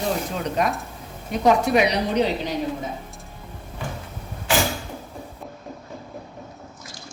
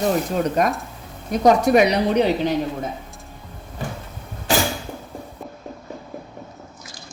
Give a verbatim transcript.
ഒഴിച്ചു കൊടുക്കാം. ഇനി കുറച്ച് വെള്ളം കൂടി ഒഴിക്കണം അതിൻ്റെ കൂടെ.